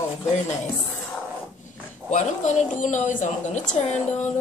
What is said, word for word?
Oh, very nice. What I'm gonna do now is I'm gonna turn down the